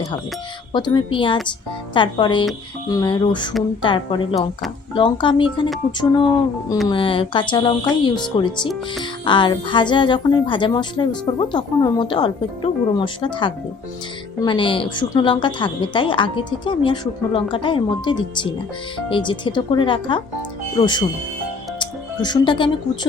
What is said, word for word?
হবে। প্রথমে পেঁয়াজ, তারপরে রসুন, তারপরে লঙ্কা। লঙ্কা আমি এখানে কুচনো কাঁচা লঙ্কাই ইউজ করেছি। আর ভাজা যখন আমি ভাজা মশলা ইউজ করব তখন ওর মধ্যে অল্প একটু গুঁড়ো মশলা থাকবে, মানে শুকনো লঙ্কা থাকবে, তাই আগে থেকে আমি আর শুকনো লঙ্কাটা এর মধ্যে দিচ্ছি না। এই যে থেতো করে রাখা রসুন, রসুনটাকে আমি কুচো